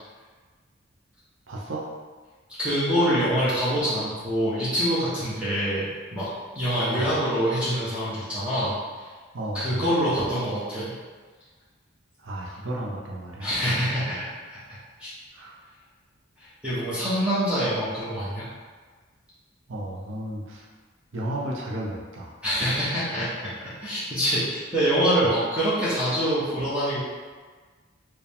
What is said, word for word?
봤어? 그거를 영화를 가보진 않고 유튜브 같은데 막 영화 요약으로 해주는 사람들 있잖아. 어, 그걸로 봤던 것 같아. 아, 이거랑 봤단 말이야. 이거 뭔가 상남자의 막 그런 거 아니야? 어, 너는 영화 볼 자격이 없다. 그치. 근데 영화를 막 그렇게 자주 보러 다니고